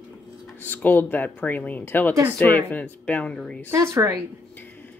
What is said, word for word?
Scold that praline. Tell it That's to stay right. within its boundaries. That's right.